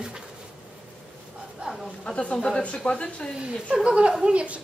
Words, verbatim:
A to są dobre przykłady, czy nie przykłady? Tak, w ogóle ogólnie przykłady.